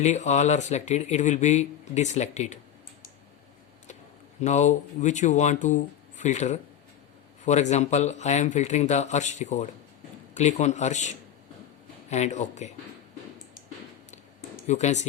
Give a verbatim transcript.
all are selected, it will be deselected. Now which you want to filter, for example I am filtering the Arch record. Click on Arch and OK. You can see